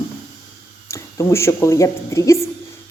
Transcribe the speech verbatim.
Тому що, коли я підріс,